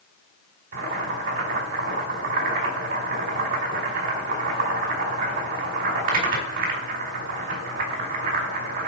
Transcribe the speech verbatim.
(no speech)